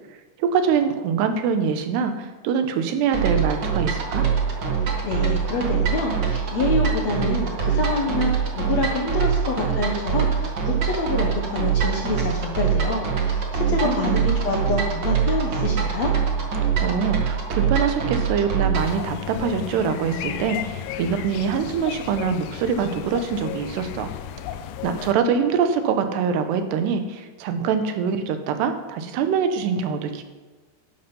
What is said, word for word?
효과적인 공감 표현 예시나 또는 조심해야 될 말투가 있을까? 네, 그럴 때는요, 이해요보다는 그 상황이나 누구라도 힘들었을 것 같다요처럼 구체적으로 언급하면 진심이 잘 전달돼요. 실제로 반응이 좋았던 공감 표현 있으신가요? 어, 불편하셨겠어요. 나 많이 답답하셨죠? 라고 했을 때 민원인이 한숨을 쉬거나 목소리가 누그러진 적이 있었어. 나 저라도 힘들었을 것 같아요. 라고 했더니 잠깐 조용해졌다가 다시 설명해 주신 경우도